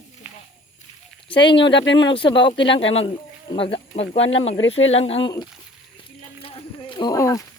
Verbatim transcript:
Sa inyo, dapat man og suba, okay lang kay mag mag magkuan lang, mag-refill lang ang oo.